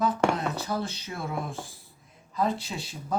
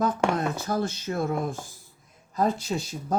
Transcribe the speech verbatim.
bakmaya çalışıyoruz. Her çeşit bak